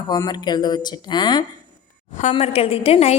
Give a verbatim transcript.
Homework எழுத வச்சுட்டேன். Homework எழுதிட்டு நைட்